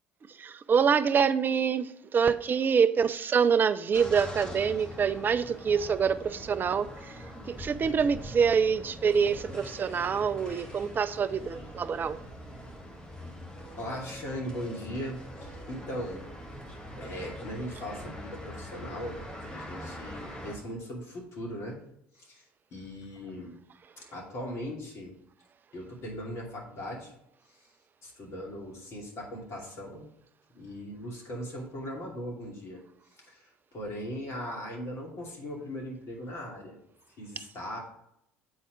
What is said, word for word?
Olá, Guilherme. Estou aqui pensando na vida acadêmica e mais do que isso agora profissional. O que que você tem para me dizer aí de experiência profissional e como está a sua vida laboral? Olá, Shane, bom dia. Então, é, quando a gente fala sobre vida profissional, a gente pensa muito sobre o futuro, né? E atualmente eu estou terminando minha faculdade, estudando ciência da computação e buscando ser um programador algum dia. Porém, a- ainda não consegui meu primeiro emprego na área. Fiz estágio,